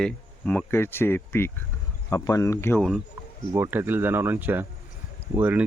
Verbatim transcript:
मक्याचे पीक आपण घेऊन गोठ्यातील जनावरांच्या वरणी